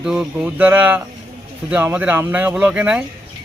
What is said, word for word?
তো গৌদ্বারা শুধু আমাদের আমডাঙ্গা ব্লকে নয়,